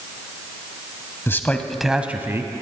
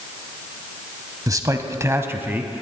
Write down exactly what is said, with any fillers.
Despite the catastrophe,